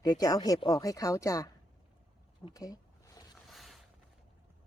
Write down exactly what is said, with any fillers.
เดี๋ยวจะเอาเห็บออกให้เขาจ้ะโอเค